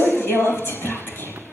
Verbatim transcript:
делала в тетрадке.